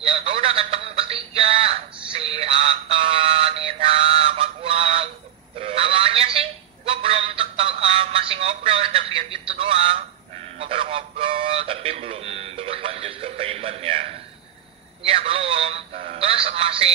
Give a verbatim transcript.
Ya udah ketemu bertiga, si Aka, Nina, sama gua. Terus? Awalnya sih gua belum tetap uh, masih ngobrol interview gitu doang, ngobrol-ngobrol. Tapi belum belum lanjut ke payment ya? Ya belum. Nah. Terus masih